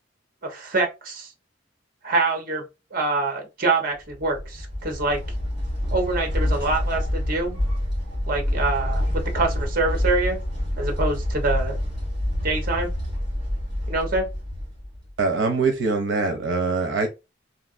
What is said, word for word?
affects how your uh, job actually works. Because like overnight, there was a lot less to do, like uh, with the customer service area, as opposed to the daytime. You know what I'm saying? Uh, I'm with you on that. Uh, I